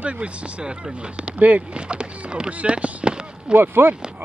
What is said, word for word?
How big was this uh, thing? Was big? Over six. What foot?